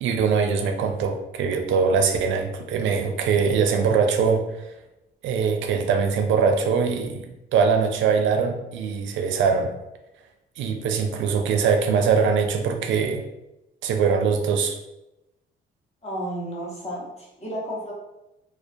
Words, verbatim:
y uno de ellos me contó que vio toda la escena, inclu- me dijo que ella se emborrachó, eh, que él también se emborrachó y toda la noche bailaron y se besaron. Y pues incluso quién sabe qué más habrán hecho porque se fueron los dos. Ay, no, Santi. ¿Y la confrontaste?